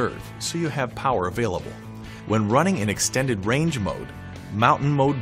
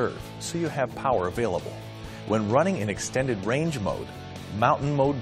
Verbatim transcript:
Earth so you have power available. When running in extended range mode, mountain mode